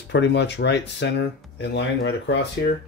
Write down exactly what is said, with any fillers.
pretty much right center in line right across here.